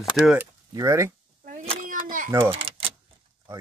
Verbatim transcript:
Let's do it. You ready? We're getting on that. Noah.